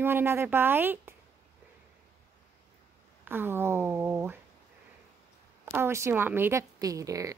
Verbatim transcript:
You want another bite? Oh. Oh, she want me to feed her.